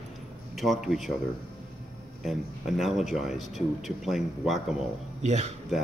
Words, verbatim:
talk to each other and analogize to, to playing whack-a-mole. Yeah. That